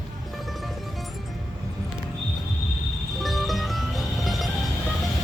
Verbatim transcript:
(no speech)